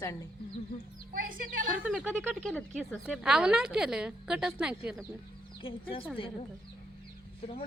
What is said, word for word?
पैसे त्याला तुम्ही कधी कट केलेत केस? अहो नाही केलं, कटच नाही केलं मी.